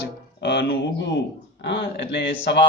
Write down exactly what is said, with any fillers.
નું ઉગવું એટલે સવા